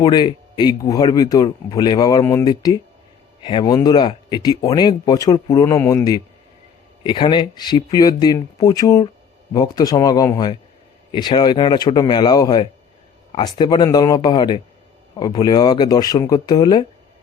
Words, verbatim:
পড়ে এই গুহার ভিতর ভোলে বাবার মন্দিরটি? হ্যাঁ বন্ধুরা, এটি অনেক বছর পুরনো মন্দির। এখানে শিব পুজোর দিন প্রচুর ভক্ত সমাগম হয়। এছাড়াও এখানে একটা ছোটো মেলাও হয়। আসতে পারেন দলমা পাহাড়ে। ওই ভোলে বাবাকে দর্শন করতে হলে